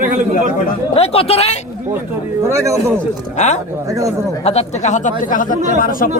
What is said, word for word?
কত রে? হ্যাঁ, হাজার টাকা হাজার টাকা হাজার টাকা বারোশো